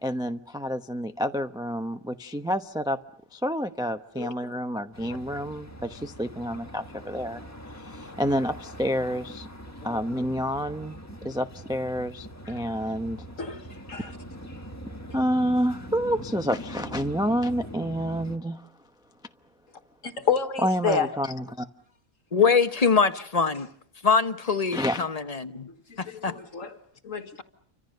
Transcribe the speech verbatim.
and then Pat is in the other room, which she has set up sort of like a family room or game room, but she's sleeping on the couch over there. And then upstairs, uh, Mignon is upstairs, and uh, who else is upstairs? Mignon and And Ollie's why am I there. recalling that? Way too much fun. Fun police Yeah. coming in.